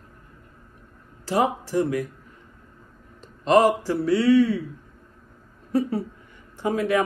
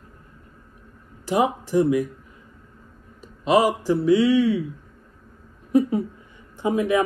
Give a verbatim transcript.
Talk to me. Talk to me. Coming down.